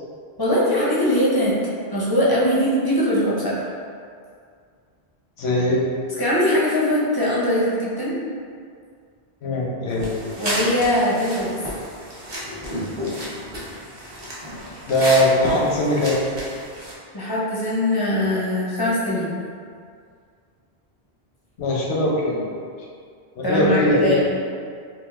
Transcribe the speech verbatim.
والله في حاجات اللي هي كانت مشهورة قوي دي دي كنت بشوفها بصراحة. زي ايه؟ بس كان عندي حاجة فيفورت underrated جدا، مم. ايه وهي نتفليكس. ده؟ لحد سن كام؟ لحد سن آه، خمس سنين. ماشي كده، اوكي. انا كده تمام معاك اوريدي. للغاية.